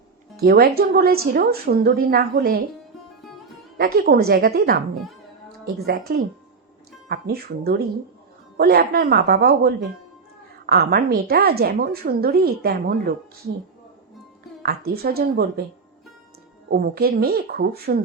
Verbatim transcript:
কেউ একজন বলেছিল সুন্দরী না হলে নাকি কোনো জায়গাতেই দাম নেই। এক্স্যাক্টলি, আপনি সুন্দরী হলে আপনার মা বাবাও বলবে আমার মেয়েটা যেমন সুন্দরী তেমন লক্ষ্মী। আত্মীয় স্বজন বলবে অমুকের মেয়ে খুব সুন্দর।